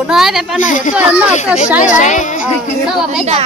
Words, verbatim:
nói về bên này tôi nó tôi sai rồi nó là mấy